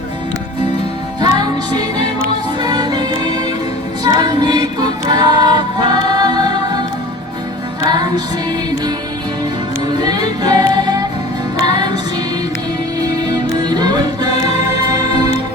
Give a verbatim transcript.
당신의 모습이 참 믿고 같아. 당신이 부를 때